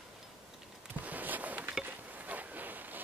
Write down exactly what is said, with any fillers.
(no speech)